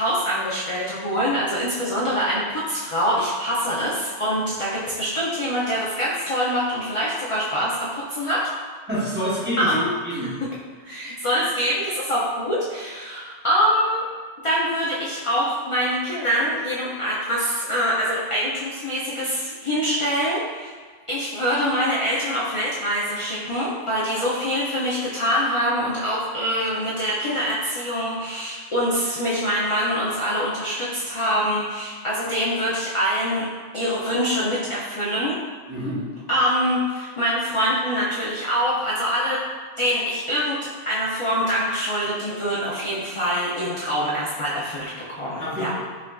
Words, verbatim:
Hausangestellte holen, also insbesondere eine Putzfrau. Ich hasse es. Und da gibt es bestimmt jemand, der das ganz toll macht und vielleicht sogar Spaß am Putzen hat. Das soll es geben. Ah. Soll es geben, das ist auch gut. Um, dann würde ich auch meinen Kindern etwas äh, also Eigentumsmäßiges hinstellen. Ich würde meine Eltern auf Weltreise schicken, weil die so viel für mich getan haben und auch äh, mit der Kindererziehung uns, mich, mein Mann, uns alle unterstützt haben. Also denen würde ich allen ihre Wünsche miterfüllen. Mhm. Ähm, meinen Freunden natürlich auch. Also alle, denen ich irgendeiner Form Dank schulde, die würden auf jeden Fall ihren Traum erstmal erfüllt bekommen. Okay. Ja.